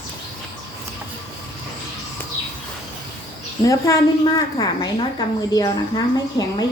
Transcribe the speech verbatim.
เนื้อผ้านิ่มมากค่ะไหมน้อยกำมือเดียวนะคะไม่แข็งไม่